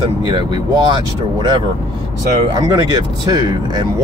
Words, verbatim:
something, you know, we watched or whatever. So I'm going to give two, and